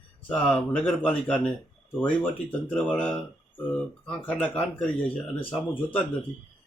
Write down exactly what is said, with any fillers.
નગરપાલિકાને તો વહીવટી તંત્રવાળા આંખ આડા કાન કરી જાય છે અને સામું જોતા જ નથી.